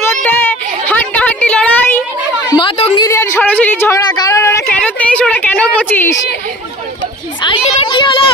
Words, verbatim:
মধ্যে হাড্ডাহাড্ডি লড়াই মাতঙ্গিনী আর সরাসরি ঝগড়া, কারণ ওরা কেন তেইশ ওরা কেন পঁচিশ। আলটিমেট কি হলো?